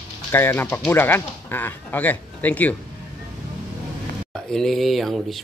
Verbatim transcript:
kayak nampak mudah kan? Nah, oke, okay, thank you. Ini yang di